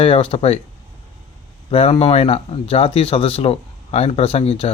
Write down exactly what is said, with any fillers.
వ్యవస్థపై ప్రారంభమైన జాతీయ సదస్సులో ఆయన ప్రసంగించారు.